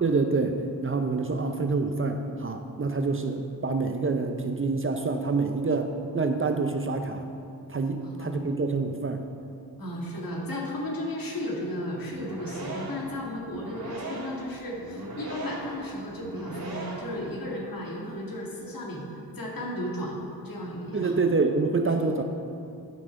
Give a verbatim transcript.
对对对，然后我们跟他说啊，分成五份儿，好，那他就是把每一个人平均一下算，他每一个让你单独去刷卡，他一他就可以做成五份儿。啊，是的，在他们这边是有这个是有这个协议，但是在我们国内的话，基本上就是一般买单的时候就给他分了，就是一个人买，有可能就是私下里再单独转这样一个对对对对，我们会单独找。